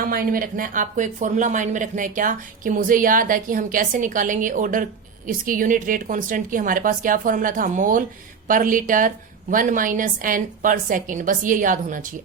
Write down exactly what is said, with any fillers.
Mind में रखना है, आपको एक फॉर्मूला माइंड में रखना है क्या, कि मुझे याद है कि हम कैसे निकालेंगे ऑर्डर, इसकी यूनिट रेट कांस्टेंट की हमारे पास क्या फॉर्मूला था, मोल पर लीटर वन माइनस एन पर सेकेंड, बस ये याद होना चाहिए।